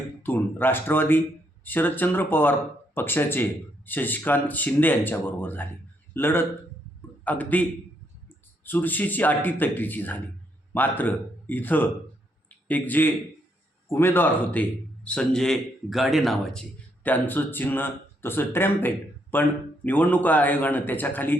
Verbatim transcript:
तून राष्ट्रवादी शरदचंद्र पवार पक्षाचे शशिकांत शिंदे यांच्याबरोबर झाली. लढत अगदी चुरशीची अटीतटीची झाली. मात्र इथं एक जे उमेदवार होते संजय गाडे नावाचे, त्यांचं चिन्ह तसं ट्रम्पेट, पण निवडणूक आयोगानं त्याच्याखाली